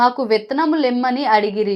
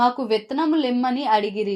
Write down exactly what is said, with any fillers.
మాకు విత్తనములిమ్మని అడిగిరి.